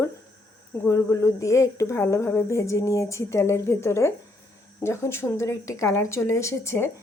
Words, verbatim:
গুড়গুলো দিয়ে একটু ভালোভাবে ভেজে নিয়েছি তেলের ভেতরে। যখন সুন্দর একটি কালার চলে এসেছে